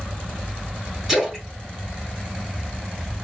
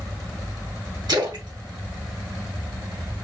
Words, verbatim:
(no speech)